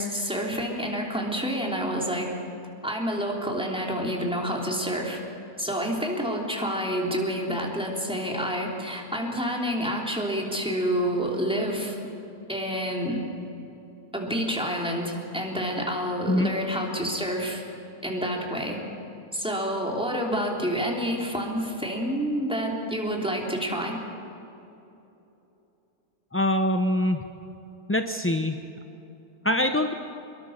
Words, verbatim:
surfing in our country, and I was like, I'm a local and I don't even know how to surf. So I think I'll try doing that. Let's say I, I'm planning actually to live in a beach island, and then I'll mm-hmm. learn how to surf in that way. So what about you? Any fun thing that you would like to try? Um, let's see. I, I don't